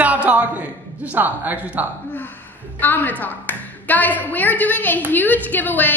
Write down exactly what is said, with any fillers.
Stop talking. Just stop. Actually stop. I'm gonna talk. Guys, we're doing a huge giveaway.